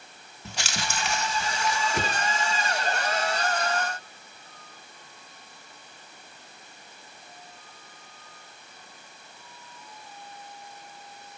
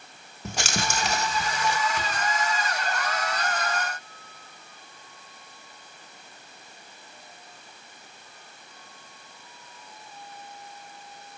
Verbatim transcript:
(no speech)